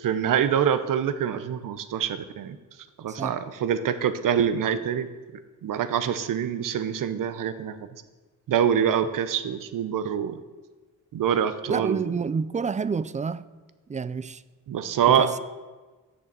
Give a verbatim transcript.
في النهائي دوري ابطال ده كان ألفين وخمستاشر يعني خلاص صح. ع- فاضل تكه وتتاهل للنهائي تاني. بقالك عشر سنين، بص الموسم ده حاجه تانيه خالص. دوري بقى وكاس وسوبر ودوري لا ابطال. الم- الكرة حلوة بصراحة، يعني مش بس هو بتحس